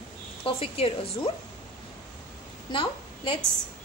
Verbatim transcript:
perfect your azure. Now let's